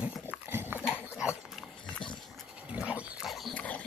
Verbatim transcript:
(no speech)